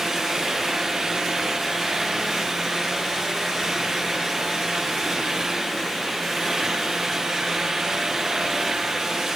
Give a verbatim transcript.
(no speech)